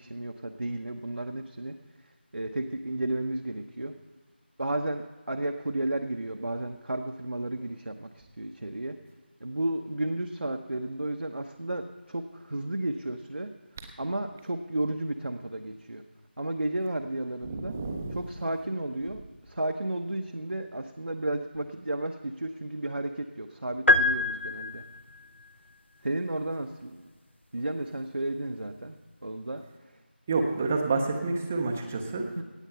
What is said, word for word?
mi yoksa değil mi? Bunların hepsini e, tek tek incelememiz gerekiyor. Bazen araya kuryeler giriyor, bazen kargo firmaları giriş yapmak istiyor içeriye. E, bu gündüz saatlerinde, o yüzden aslında çok hızlı geçiyor süre ama çok yorucu bir tempoda geçiyor. Ama gece vardiyalarında çok sakin oluyor. Sakin olduğu için de aslında birazcık vakit yavaş geçiyor çünkü bir hareket yok. Sabit duruyoruz genelde. Senin orada nasıl? Diyeceğim de sen söyledin zaten onu da. Yok, biraz bahsetmek istiyorum açıkçası.